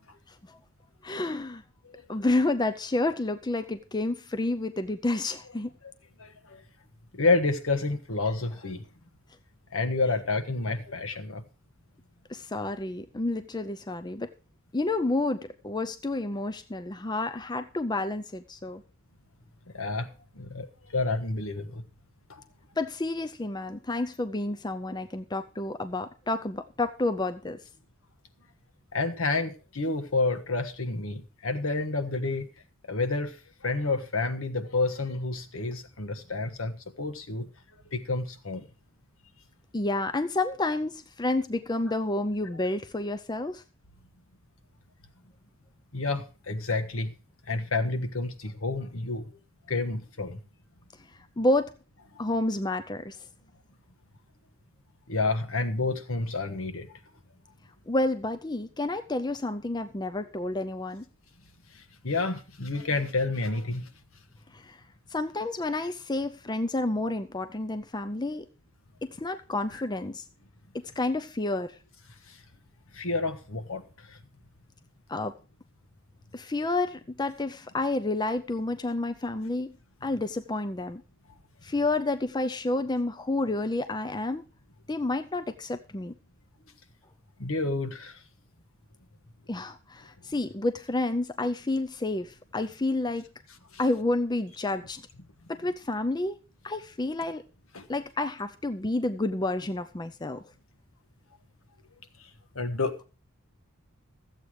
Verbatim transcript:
Bro, that shirt looked like it came free with the detergent. We are discussing philosophy, and you are attacking my fashion. Now. Sorry, I'm literally sorry. But you know, mood was too emotional. Ha- had to balance it, so. Yeah, uh, you are unbelievable. But seriously, man, thanks for being someone I can talk to about talk about talk to about this. And thank you for trusting me. At the end of the day, whether friend or family, the person who stays, understands, and supports you becomes home. Yeah, and sometimes friends become the home you built for yourself. Yeah, exactly. And family becomes the home you came from. Both homes matters. Yeah, and both homes are needed. Well, buddy, can I tell you something I've never told anyone? Yeah, you can tell me anything. Sometimes when I say friends are more important than family, it's not confidence. It's kind of fear. Fear of what? Uh, Fear that if I rely too much on my family, I'll disappoint them. Fear that if I show them who really I am, they might not accept me. Dude, Yeah. See, with friends, I feel safe. I feel like I won't be judged. But with family, I feel I like I have to be the good version of myself. uh, do-